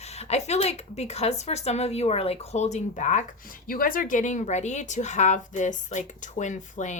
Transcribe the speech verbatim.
I feel like because for some of you are like holding back, you guys are getting ready to have this like twin flame